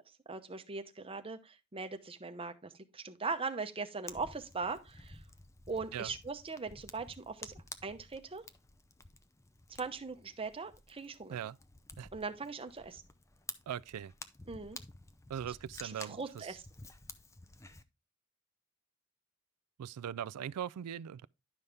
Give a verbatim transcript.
Aber zum Beispiel jetzt gerade meldet sich mein Magen. Das liegt bestimmt daran, weil ich gestern im Office war und ich Ja. schwöre es dir, wenn sobald ich im Office eintrete, zwanzig Minuten später kriege ich Hunger. Ja. Und dann fange ich an zu essen. Okay. Mhm. Also, was gibt's denn da im Office? Frustessen. Musst du dann da was einkaufen gehen, oder?